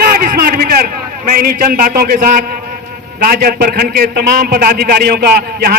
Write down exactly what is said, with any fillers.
Smart meter. मैं इन्हीं चंद बातों के साथ राजद प्रखंड के तमाम पदाधिकारियों का यहाँ